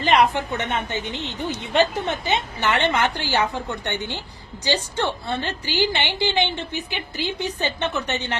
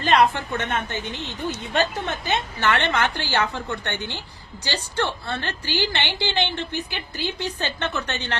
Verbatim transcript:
ಒಳ್ಳೆ ಆಫರ್ ಕೊಡೋಣ ಅಂತ ಇದೀನಿ. ಇದು ಇವತ್ತು ಮತ್ತೆ ನಾಳೆ ಮಾತ್ರ ಈ ಆಫರ್ ಕೊಡ್ತಾ ಇದೀನಿ. ಜಸ್ಟ್ ಅಂದ್ರೆ three ninety nine ರುಪೀಸ್ಗೆ three piece set ನ ಕೊಡ್ತಾ ಇದೀನಿ.